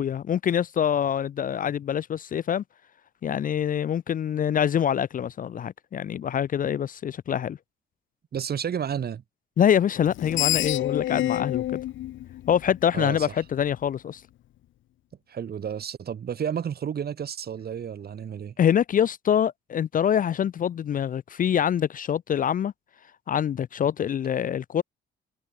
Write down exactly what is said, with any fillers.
ممكن يا اسطى نبدا عادي ببلاش، بس ايه فاهم يعني، ممكن نعزمه على اكله مثلا ولا حاجه، يعني يبقى حاجه كده ايه، بس إيه شكلها حلو. بس مش هيجي معانا. لا يا باشا لا، هيجي معانا ايه، بقول لك قاعد مع اهله وكده. هو في حته واحنا اه هنبقى في صح. حته تانية خالص اصلا. طب حلو ده بس. طب في اماكن خروج هناك يس ولا ايه، ولا هنعمل ايه؟ هناك يا اسطى انت رايح عشان تفضي دماغك، في عندك الشواطئ العامه، عندك شواطئ ال- القرى،